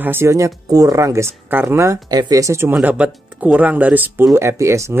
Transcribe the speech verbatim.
hasilnya kurang guys, karena F P S-nya cuma dapat kurang dari sepuluh F P S.